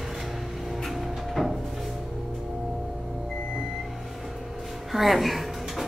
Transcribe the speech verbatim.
All right.